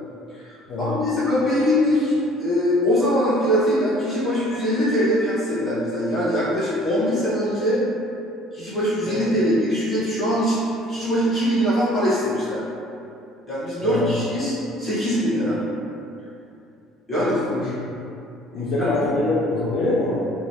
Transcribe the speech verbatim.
Abi neyse kafeye gittik. Ee, o zamanın fiyatıyla kişi başı yüz elli T L fiyat istediler bizden. Yani yaklaşık on bir sene önce kişi başı yüz elli T L giriş ücreti, şu an için kişi başı iki bin lira falan para istemişler. Yani biz dört kişiyiz, sekiz bin lira. Yani Güzel, kafede, kafede mi o?